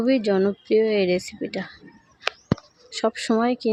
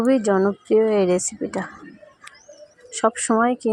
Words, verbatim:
খুবই জনপ্রিয় এই রেসিপিটা, সব সময়